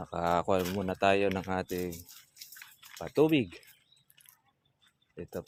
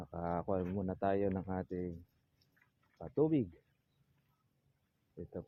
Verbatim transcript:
Nakakuha muna tayo ng ating patubig. Ito